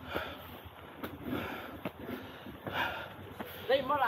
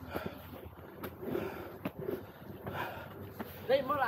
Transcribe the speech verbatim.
đây mà